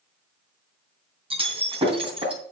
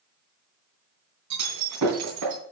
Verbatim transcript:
(no speech)